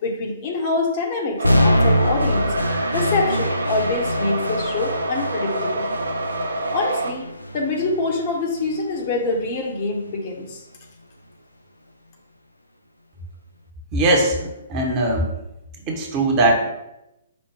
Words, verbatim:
Between in-house dynamics and outside audience, reception always makes the show unpredictable. Honestly, the middle portion of the season is where the real game begins. Yes, and uh, it's true that